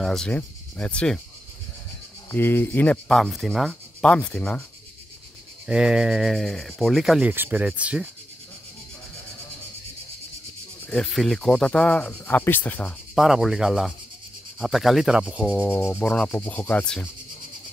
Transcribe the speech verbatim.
Έτσι. Είναι πάμφτινα, πάμφτινα. Ε, πολύ καλή εξυπηρέτηση. Ε, φιλικότατα, απίστευτα, πάρα πολύ καλά. Από τα καλύτερα που έχω, μπορώ να πω, που έχω κάτσει.